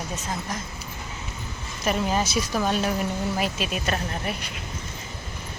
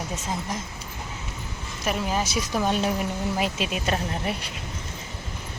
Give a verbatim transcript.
ते सांगा. तर मी अशीच तुम्हाला नवीन नवीन माहिती देत राहणार आहे.